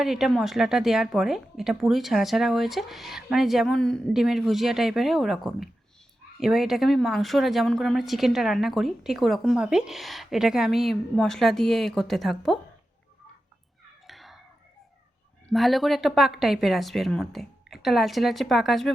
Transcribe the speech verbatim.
এটা মশলাটা দেওয়ার পরে এটা পুরোই ছাড়া ছাড়া হয়েছে, মানে যেমন ডিমের ভুজিয়া টাইপের হয় ওরকমই। এবার এটাকে আমি মাংসটা যেমন করে আমরা চিকেনটা রান্না করি ঠিক ওরকমভাবেই এটাকে আমি মশলা দিয়ে করতে থাকবো। ভালো করে একটা পাক টাইপের আসবে, এর মধ্যে একটা লালচে লালচে পাক আসবে।